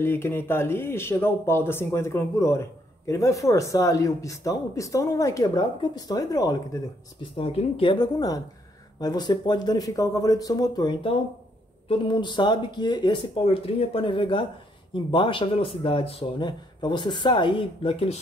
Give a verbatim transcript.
ali que nem tá ali e chegar ao pau da cinquenta quilômetros por hora. Ele vai forçar ali o pistão, o pistão não vai quebrar porque o pistão é hidráulico, entendeu? Esse pistão aqui não quebra com nada. Mas você pode danificar o cavalete do seu motor. Então, todo mundo sabe que esse powertrain é para navegar em baixa velocidade só, né? Para você sair daquele